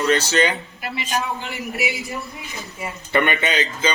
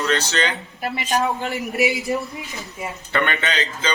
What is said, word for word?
રહેશે ટમેટા હાવ ગળીને ગ્રેવી જેવું થઈ જાય ત્યારે ટમેટા એકદમ